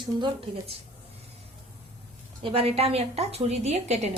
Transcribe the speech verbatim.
সুন্দর উঠে গেছে। এবার এটা আমি একটা ছুরি দিয়ে কেটে নেব।